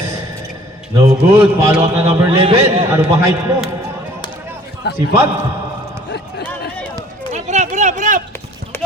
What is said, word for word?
No good. Follow up na number eleven. Ano ba height mo? Sipag.